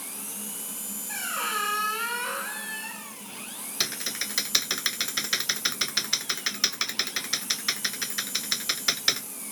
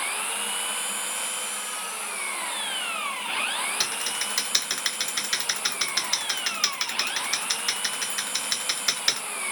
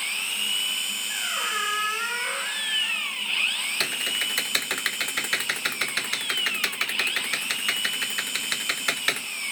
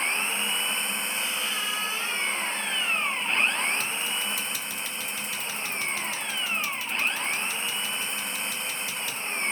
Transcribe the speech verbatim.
(no speech)